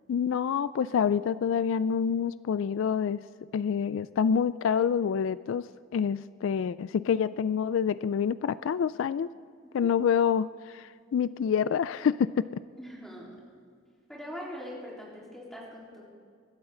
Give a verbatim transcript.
No, pues ahorita todavía no hemos podido, es, eh, están muy caros los boletos. Este, sí que ya tengo desde que me vine para acá, dos años, que no veo mi tierra. Ajá. Pero bueno, lo importante es que estás con tu